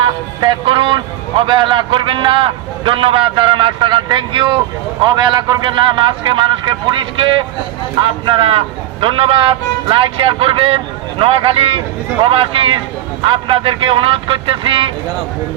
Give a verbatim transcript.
ত্যাগ করুন, অবহেলা করবেন না। ধন্যবাদ যারা মাস্ক লাগান, থ্যাংক ইউ। অবহেলা করবেন না মাস্কে, মানুষকে, পুলিশকে আপনারা ধন্যবাদ। লাইক শেয়ার করবেন। নোয়াখালী প্রবাসী আপনাদেরকে অনুরোধ করতেছি।